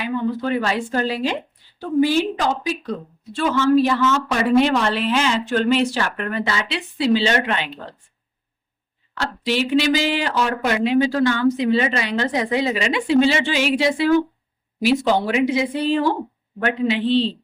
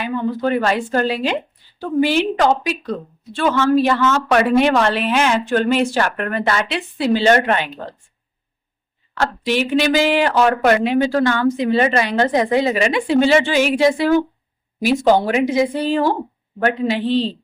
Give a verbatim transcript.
Time हम उसको revise कर लेंगे। तो मेन टॉपिक जो हम यहाँ पढ़ने वाले हैं एक्चुअल में इस चैप्टर में, दैट इज सिमिलर ट्राइंगल्स। अब देखने में और पढ़ने में तो नाम सिमिलर ट्राइंगल्स ऐसा ही लग रहा है ना, सिमिलर जो एक जैसे हो, मीन्स कॉन्ग्रुएंट जैसे ही हो, बट नहीं,